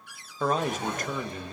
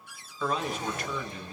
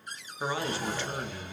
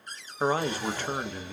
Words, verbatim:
Her eyes were turned in